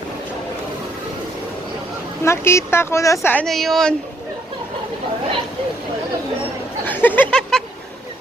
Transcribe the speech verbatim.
Nakita ko na sa ano yun.